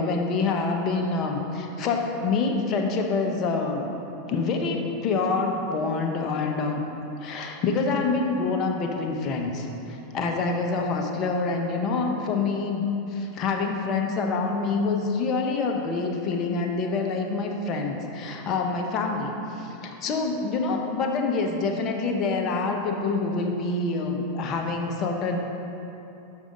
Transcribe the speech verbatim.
when we have been, uh, for me, friendship is a very pure bond, and uh, because I have been grown up between friends. As I was a hostler, and you know, for me, having friends around me was really a great feeling, and they were like my friends, uh, my family. So, you know, but then yes, definitely there are people who will be uh, having certain